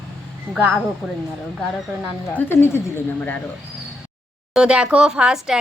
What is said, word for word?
গাঢ় করে নিয়ে আরো গাঢ় করে না নিলে তুই তো নিতে দিলেন আমার আরো। তো দেখো ফার্স্ট